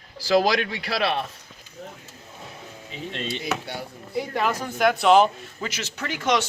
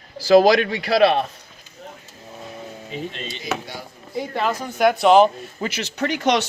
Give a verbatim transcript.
So what did we cut off? Eight. Eight. Eight thousand. Eight thousand, that's all, which is pretty close